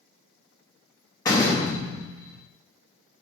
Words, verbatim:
(no speech)